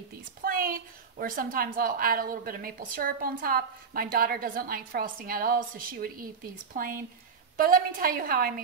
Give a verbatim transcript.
these plain, or sometimes I'll add a little bit of maple syrup on top. My daughter doesn't like frosting at all, so she would eat these plain. But let me tell you how I make